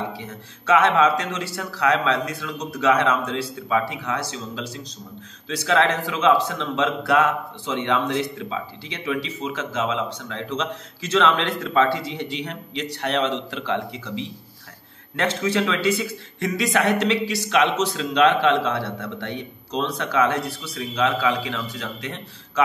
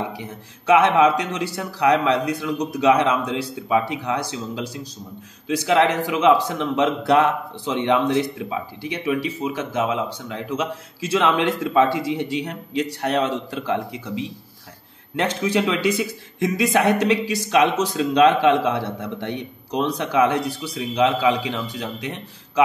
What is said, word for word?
के हैं। का है भारतेंदु हरिश्चंद्र, खा है मैथिली शरण गुप्त, गा है रामनरेश त्रिपाठी, घा है शिवमंगल सिंह सुमन। तो इसका राइट आंसर होगा ऑप्शन नंबर गा सॉरी रामनरेश त्रिपाठी। ठीक है, चौबीस का गा वाला ऑप्शन राइट होगा कि जो रामनरेश त्रिपाठी जी है जी हैं ये छायावाद उत्तर काल के कवि है। नेक्स्ट क्वेश्चन छब्बीस, हिंदी साहित्य में किस काल को श्रृंगार काल कहा जाता है? बताइए कौन सा काल है जिसको श्रृंगार काल के नाम से जानते हैं?